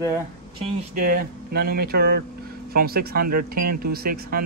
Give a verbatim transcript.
uh, change the nanometer from six hundred ten to six hundred.